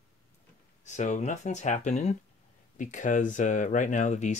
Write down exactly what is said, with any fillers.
So nothing's happening because uh, right now the V